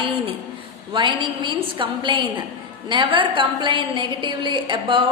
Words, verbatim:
Whine. Whining means complain. Never complain negatively about